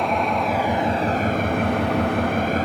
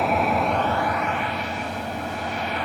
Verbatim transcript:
(no speech)